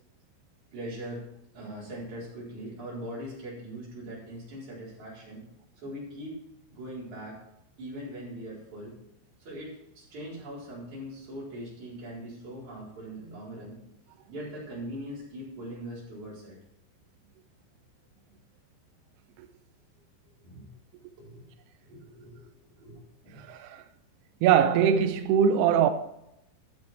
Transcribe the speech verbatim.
pleasure uh, centers quickly, our bodies get used to that instant satisfaction. So we keep going back even when we are full. So it's strange how something so tasty can be so harmful in the long run, yet the convenience keep pulling us towards it. Yeah, take school or